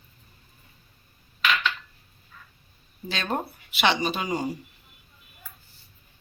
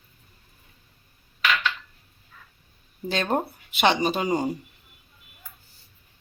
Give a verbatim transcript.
দেব স্বাদ মতো নুন।